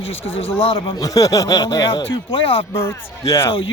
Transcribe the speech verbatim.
just because there's a lot of them. And we only have two playoff berths. Yeah. So you